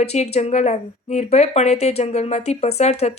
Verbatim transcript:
પછી એક જંગલ આવ્યું. નિર્ભયપણે તે જંગલમાંથી પસાર થતા